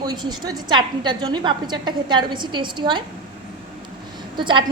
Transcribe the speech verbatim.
বৈশিষ্ট্য যে চাটনিটার জন্যই পাপড়ি চাটটা খেতে আরও বেশি টেস্টি হয়। তো চাটনি